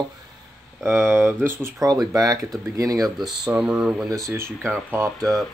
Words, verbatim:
Uh, this was probably back at the beginning of the summer when this issue kind of popped up.